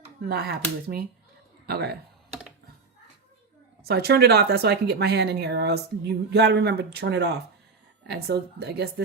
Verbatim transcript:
not happy with me. Okay. So I turned it off. That's why I can get my hand in here. Or else you got to remember to turn it off. And so I guess this